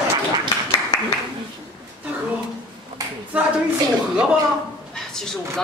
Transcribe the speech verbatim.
大哥，这还等于组合吗？其实我刚。